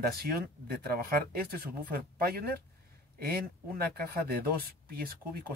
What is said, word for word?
de trabajar este subwoofer Pioneer en una caja de dos pies cúbicos